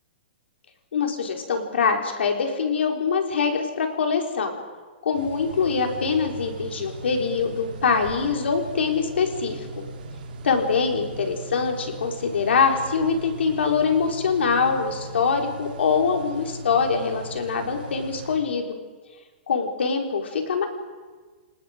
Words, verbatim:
Uma sugestão prática é definir algumas regras para a coleção, como incluir apenas itens de um período, país ou tema específico. Também é interessante considerar se o item tem valor emocional, histórico ou alguma história relacionada ao tema escolhido. Com o tempo, fica